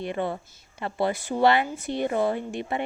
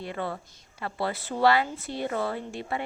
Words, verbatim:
zero. Tapos one, zero, hindi pareho